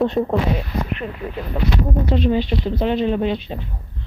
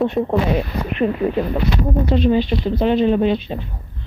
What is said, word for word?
To szybko moje święty weekend. Chociaż jeszcze w tym zależy, ile będzie odcinek.